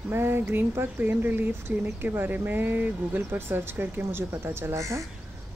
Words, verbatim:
मैं green park pain relief clinic के बारे में गूगल पर सर्च करके मुझे पता चला था